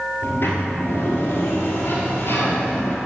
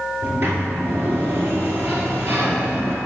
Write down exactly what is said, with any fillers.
(no speech)